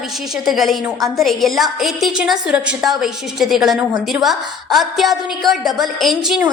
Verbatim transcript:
ವಿಶೇಷತೆಗಳೇನು ಅಂದರೆ ಎಲ್ಲ ಇತ್ತೀಚಿನ ಸುರಕ್ಷತಾ ವೈಶಿಷ್ಟ್ಯತೆಗಳನ್ನು ಹೊಂದಿರುವ ಅತ್ಯಾಧುನಿಕ ಡಬಲ್ ಎಂಜಿನ್